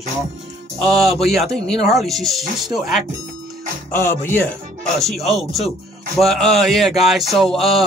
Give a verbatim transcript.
y'all. Uh, but yeah, I think Nina Hartley, she, she's still active. Uh, but yeah, uh, she old too. But uh, yeah, guys, so uh.